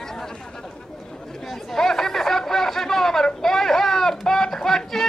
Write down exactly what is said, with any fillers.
Osmdesiat pierwszy numer, Olha Podchwycina!